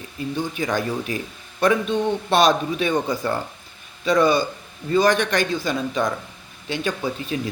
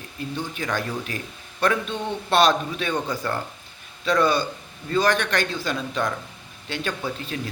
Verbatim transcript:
इंदोरचे राजे होते. परंतु पहा दुर्दैव कसं, तर विवाहाच्या काही दिवसानंतर त्यांच्या पतीचे निधन